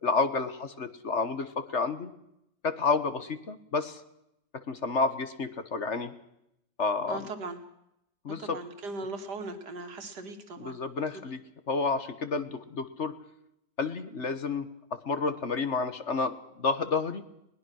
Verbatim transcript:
العوجة اللي حصلت في العمود الفقري عندي كانت عوجة بسيطة، بس كانت مسمّعة في جسمي وكانت واجعاني. ف آه طبعًا، آه طبعًا، بالضبط. كان الله في عونك، أنا حاسة بيك طبعًا، بالضبط، ربنا أكيد. يخلّيكِ. هو عشان كده الدك الدكتور قال لي لازم أتمرّن تمارين معيّنة عشان أنا ضه ضهري